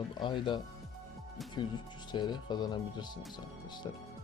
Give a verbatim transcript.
Ayda iki yüz üç yüz T L kazanabilirsiniz arkadaşlar.